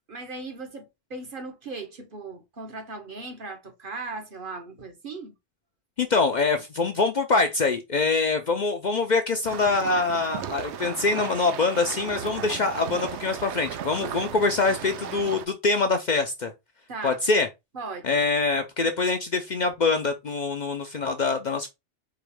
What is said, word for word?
Mas aí você pensa no quê? Tipo, contratar alguém pra tocar, sei lá, alguma coisa assim? Então, é, vamos, vamos por partes aí. É, vamos, vamos ver a questão da. a- Eu pensei numa, numa banda assim, mas vamos deixar a banda um pouquinho mais pra frente. Vamos, vamos conversar a respeito do, do tema da festa. Tá, Pode ser? pode. É, porque depois a gente define a banda no, no, no final da, da nossa